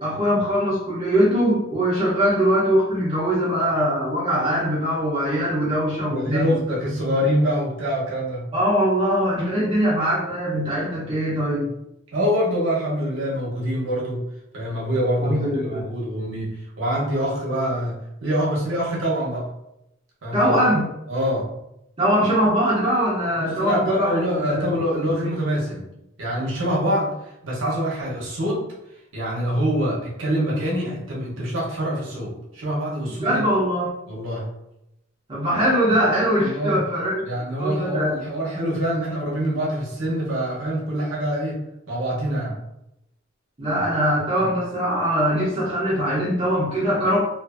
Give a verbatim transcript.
اخويا مخلص كليته وشغال دلوقتي، واختي متجوزه بقى، وجع قلب بقى وعيال ودوشه وبتاع. واخدين اختك الصغيرين بقى وبتاع والكلام ده. اه والله، انت ايه الدنيا معاك؟ طيب انت عيلتك ايه طيب؟ اه برضه والله الحمد لله موجودين برضه. فاهم، ابويا برضه الحمد الحمد لله لله. موجود وامي. وعندي اخ بقى، ليه اه بس ليه اخ توأم بقى. فاهم حاجه. توأم؟ اه. توأم شبه بعض بقى ولا بص لا، توأم كل طبعا واحد؟ طبعا اللي هو جيل متماثل. يعني مش شبه بعض. بس عايز اقول لك حاجه، الصوت. يعني لو هو اتكلم مكاني، انت انت مش هتعرف تفرق في الصوت، شبه بعض في الصوت بجد جدا. والله؟ والله. طب ما حلو ده، حلو اللي انت اه. بتفرقش في يعني هو الصوت الحوار ده. الحوار حلو فعلا ان احنا قريبين من بعض في السن، فاهم كل حاجه ايه مع بعضينا يعني. لا انا التوأم ده الصراحه نفسي اخلف عيلين توأم كده كرم.